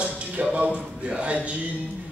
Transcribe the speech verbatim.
speak about the hygiene